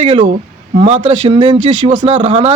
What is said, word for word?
गेलो, मात्र शिंदेची शिवसेना राहणार